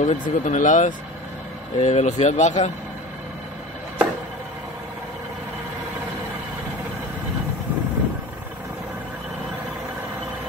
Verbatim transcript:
veinticinco toneladas, eh, velocidad baja.